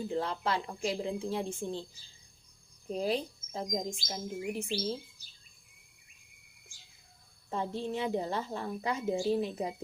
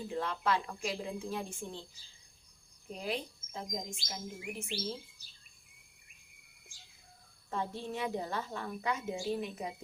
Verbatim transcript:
delapan. Oke, berhentinya di sini. Oke, kita gariskan dulu di sini. Tadi ini adalah langkah dari negatif